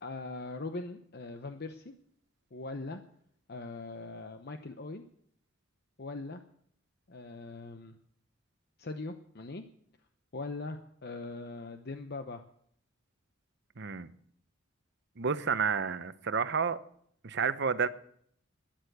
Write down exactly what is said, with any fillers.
آه روبن آه فان بيرسي، ولا آه مايكل اوين، ولا آه ساديو ماني، ولا آه ديمبابا؟ مم. بص انا الصراحه مش عارف هو ده